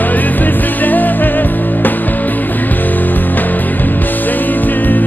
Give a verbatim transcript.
(no speech)